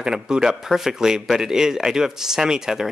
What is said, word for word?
going to boot up perfectly, but it is, I do have semi-tether